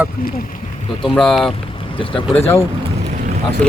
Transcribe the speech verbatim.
তো তোমরা চেষ্টা করে যাও। আসলে